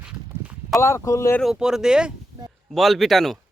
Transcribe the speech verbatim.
কলার খোলের উপর দিয়ে বল পিটানো।